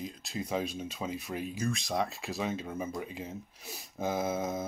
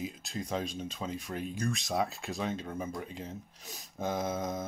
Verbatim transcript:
two thousand twenty-three U S A C, because I ain't going to remember it again. Uh,